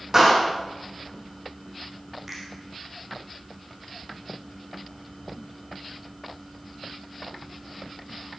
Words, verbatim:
(no speech)